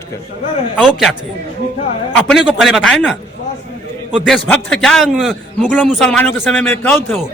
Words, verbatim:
वो क्या थे? अपने को पहले बताए ना। वो देशभक्त है क्या? मुगलों मुसलमानों के समय में कौन थे वो?